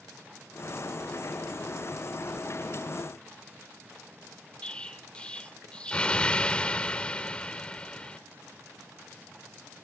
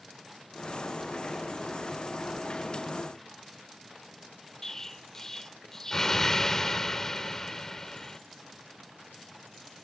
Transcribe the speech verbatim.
(no speech)